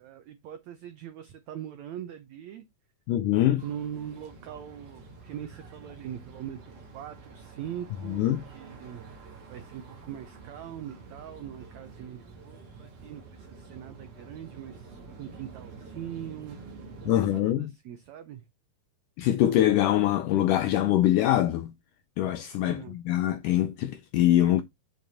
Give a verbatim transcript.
A hipótese de você estar tá morando ali uhum. num, num local, que nem você falou ali, no quilômetro quatro, cinco, uhum. que vai ser um pouco mais calmo e tal, numa casinha de roupa aqui, não precisa ser nada grande, mas com um quintalzinho, uhum. assim, sabe? Se tu pegar uma, um lugar já mobiliado, eu acho que você vai pegar entre e um